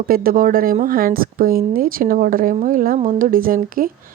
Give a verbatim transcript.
పెద్ద బార్డర్ ఏమో హ్యాండ్స్కి పోయింది, చిన్న బార్డర్ ఏమో ఇలా ముందు డిజైన్కి